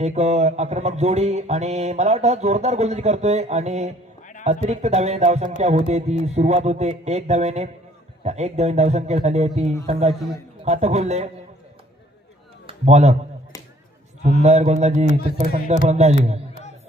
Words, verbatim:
एक आक्रमक जोडी आणि मला वाटतं जोरदार गोलंदाजी करतोय आणि अतिरिक्त धावे धावसंख्या होते ती सुरुवात होते एक धावेने एक धावे धावसंख्या झाली आहे ती संघाची खातं खोलले बॉलर सुंदर गोलंदाजी सुंदर फलंदाजी